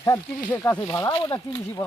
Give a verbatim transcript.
হ্যাঁ তিরিশের কাছে ভাড়া, ওটা তিরিশই